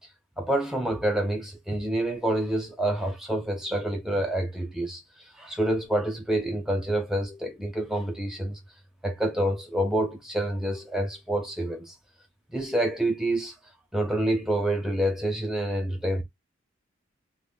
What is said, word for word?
Apart from academics, engineering colleges are hubs of extracurricular activities. Students participate in cultural fairs, technical competitions, hackathons, robotics challenges, and sports events. These activities not only provide relaxation and entertainment